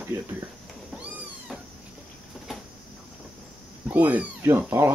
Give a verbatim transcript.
Get up here. Go ahead, jump. I'll